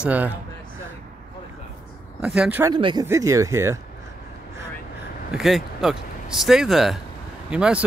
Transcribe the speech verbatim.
Uh, I think I'm trying to make a video here. Okay, look, stay there. You might as well